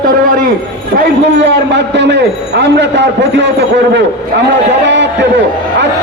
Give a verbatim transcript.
তরবারি সাইফুল্লাহর মাধ্যমে আমরা তার প্রতিহত করব, আমরা জবাব দেব।